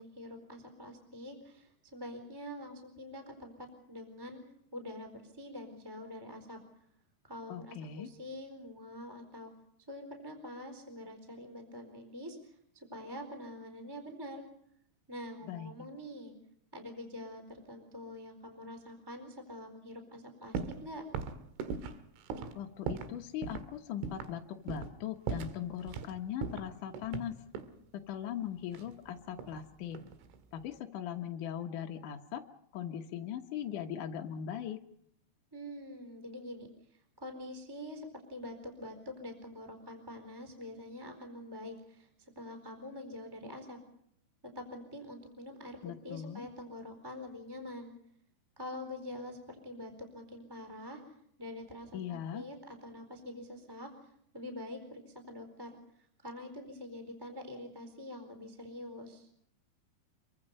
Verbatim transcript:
menghirup asap plastik, sebaiknya langsung pindah ke tempat dengan udara bersih dan jauh dari asap. Kalau merasa Oke. pusing, mual, atau sulit bernapas, segera cari bantuan medis supaya penanganannya benar. Nah, Baik. ngomong-ngomong nih, ada gejala tertentu yang kamu rasakan setelah menghirup asap plastik nggak? Waktu itu sih aku sempat batuk-batuk dan tenggorokannya terasa panas setelah menghirup asap plastik. Tapi setelah menjauh dari asap, kondisinya sih jadi agak membaik. Hmm, jadi gini, kondisi seperti batuk-batuk dan tenggorokan panas biasanya akan membaik setelah kamu menjauh dari asap. Tetap penting untuk minum air putih supaya Betul. tenggorokan lebih nyaman. Kalau gejala seperti batuk makin parah, dada terasa Iya. sakit, atau napas jadi sesak, lebih baik periksa ke dokter, karena itu bisa jadi tanda iritasi yang lebih serius.